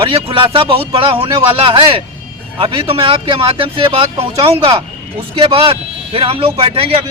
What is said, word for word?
और ये खुलासा बहुत बड़ा होने वाला है। अभी तो मैं आपके माध्यम से ये बात पहुंचाऊंगा, उसके बाद फिर हम लोग बैठेंगे। अभी